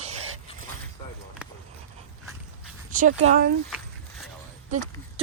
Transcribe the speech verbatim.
Check on the